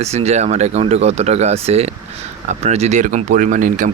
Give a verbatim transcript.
দেখছেন যে আমার অ্যাকাউন্টে কত টাকা আছে। আপনারা যদি এরকম পরিমাণ ইনকাম